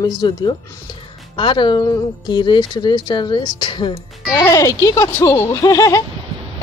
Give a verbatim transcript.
miss যদিও আর কি rest rest আর rest এই কি করছো